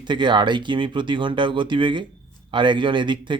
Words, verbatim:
থেকে আড়াই কিমি প্রতি ঘন্টা গতিবেগে, আর একজন এদিক থেকে